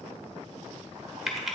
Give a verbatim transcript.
(no speech)